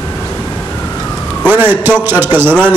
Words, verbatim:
When I talked at Kasarani